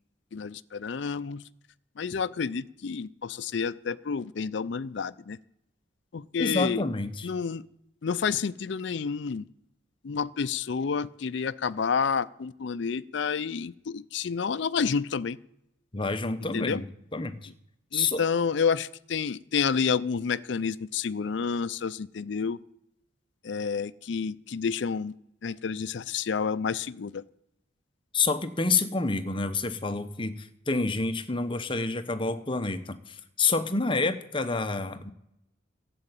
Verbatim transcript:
que nós esperamos, mas eu acredito que possa ser até para o bem da humanidade, né? Porque Exatamente. Não, não faz sentido nenhum uma pessoa querer acabar com o planeta e senão ela vai junto também. Vai junto entendeu? também, exatamente. Então, eu acho que tem, tem ali alguns mecanismos de segurança, entendeu? É, que, que deixam a inteligência artificial mais segura. Só que pense comigo, né? Você falou que tem gente que não gostaria de acabar o planeta. Só que na época da,